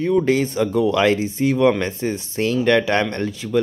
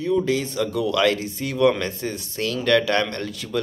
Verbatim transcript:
Few days ago, I received a message saying that I am eligible